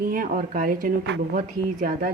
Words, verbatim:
हैं और काले चनों की बहुत ही ज़्यादा